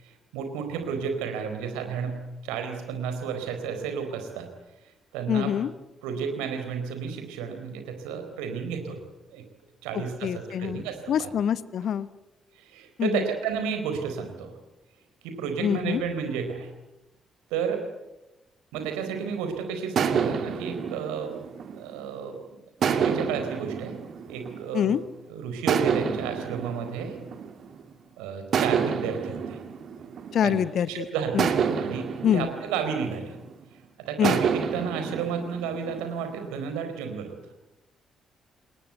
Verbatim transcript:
मोठमोठे प्रोजेक्ट करणारे म्हणजे साधारण चाळीस पन्नास वर्षाचे असे लोक असतात. हं, त्यांना हं. प्रोजेक्ट मॅनेजमेंटचं मी शिक्षण म्हणजे त्याचं ट्रेनिंग घेत होतो. एक चाळीस ओके, तासाचं ओके. हां. ट्रेनिंग असतं मस्त, फार मस्त. हां. हं, तर हं. त्याच्यात त्यांना मी एक गोष्ट सांगतो, की प्रोजेक्ट हं, हं. मॅनेजमेंट म्हणजे काय? तर मग त्याच्यासाठी मी गोष्ट कशी सांगतो ना, की एक अ, अ, पूर्वीच्या काळातली गोष्ट आहे. एक अ, हं. ऋषी होते त्यांच्या आश्रमामध्ये अ, चार विद्यार्थी होते. चार त्यांचे विद्यार्थी. शिक्षक हं. झाले आणि ते हं. आपल्या गावी निघाले. आता हं. गावी निघताना आश्रमातनं गावी जाताना वाटेत घनदाट जंगल होतं.